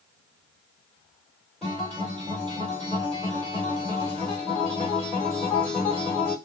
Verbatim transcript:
(no speech)